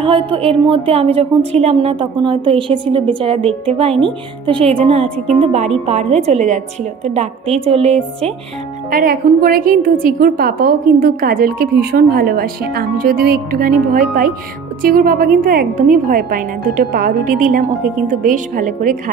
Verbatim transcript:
হয়তো এর মধ্যে আমি যখন ছিলাম না তখন হয়তো এসেছিল, বেচারা দেখতে পাইনি, তো সেই জন্য আজকে কিন্তু বাড়ি পার হয়ে চলে যাচ্ছিল, তো ডাকতেই চলে এসছে। আর এখন করে কিন্তু চিকুর পাপাও কিন্তু কাজলকে ভীষণ ভালোবাসে। আমি যদিও একটুখানি ভয় পাই, চিকুর পাপা কিন্তু একদমই ভয় পায় না। দুটো পাউরুটি দিলাম, ওকে কিন্তু বেশ ভালো করে খায়।